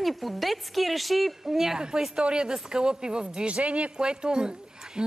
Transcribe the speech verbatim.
По детски реши някаква да. история да скалъпи в движение, което...